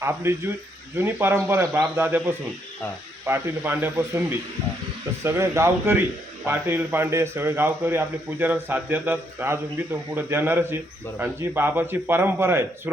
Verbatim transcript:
आपली जु जुनी परंपरा आहे बाप दाद्यापासून पाटील पांड्यापासून बी तर सगळे गावकरी पाटील पांडे सगळे गावकरी आपले पूजेला साथ देतात अजून बी तो पुढे देणारच आहे आणि जी बाबाची परंपरा आहे